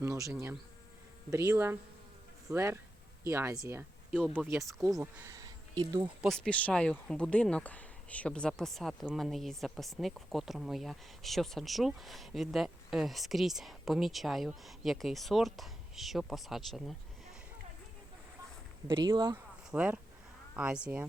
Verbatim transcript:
множення. Бріла, Флер і Азія. І обов'язково іду, поспішаю в будинок, щоб записати. У мене є записник, в котрому я що саджу, відде, е, скрізь помічаю, який сорт, що посаджене. Бріла, Флер, Азія.